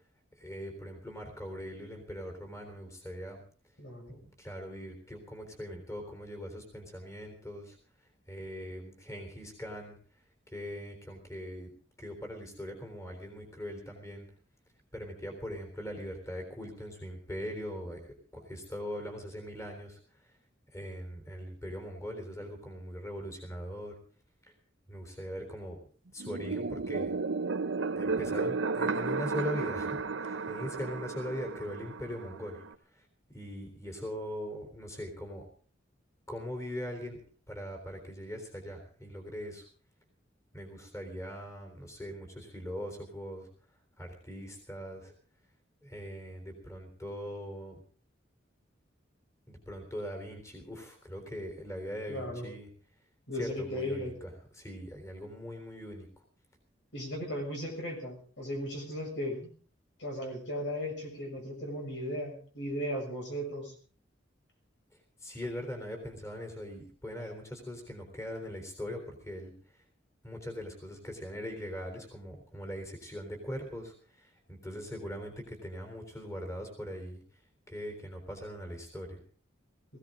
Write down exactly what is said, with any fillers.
Eh, por ejemplo, Marco Aurelio, el emperador romano, me gustaría, no. claro, vivir que, cómo experimentó, cómo llegó a esos pensamientos. Eh, Gengis Khan, que, que aunque quedó para la historia como alguien muy cruel, también permitía, por ejemplo, la libertad de culto en su imperio. Esto hablamos hace mil años, en, en el imperio mongol. Eso es algo como muy revolucionador. Me gustaría ver como su origen, porque empezaron en, en una sola vida. Gengis Khan en una sola vida creó el imperio mongol. Y, y eso, no sé, como, cómo vive alguien para, para que llegue hasta allá y logre eso. Me gustaría, no sé, muchos filósofos, artistas, eh, de pronto, de pronto Da Vinci. Uf, creo que la vida de Da Vinci, Claro, debe ser cierto, muy increíble. única. Sí, hay algo muy, muy único. Y siento que también muy secreta. O sea, hay muchas cosas que, que a saber qué habrá hecho, que nosotros tenemos ni idea, ideas, bocetos. Sí, es verdad, no había pensado en eso. Y pueden haber muchas cosas que no quedan en la historia porque él, muchas de las cosas que hacían eran ilegales, como, como la disección de cuerpos. Entonces seguramente que tenía muchos guardados por ahí que, que no pasaron a la historia.